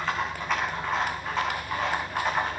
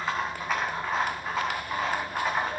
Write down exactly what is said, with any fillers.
(no speech)